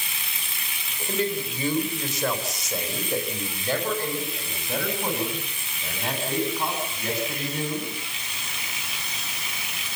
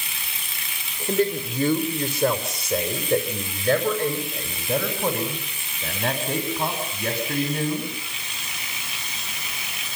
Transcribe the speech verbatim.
And didn't you yourself say that you never ate a better pudding than that bake pop yesterday noon?